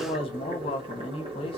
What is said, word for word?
was more welcome any place